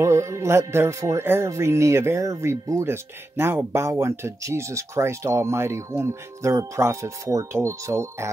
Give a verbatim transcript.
Let therefore every knee of every Buddhist now bow unto Jesus Christ Almighty, whom their prophet foretold so